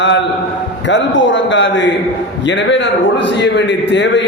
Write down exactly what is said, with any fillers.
கல்பு உறங்காது. எனவே நான் ஒழு செய்ய வேண்டிய தேவை